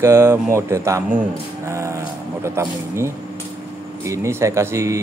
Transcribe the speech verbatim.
ke mode tamu. Nah, mode tamu ini ini saya kasih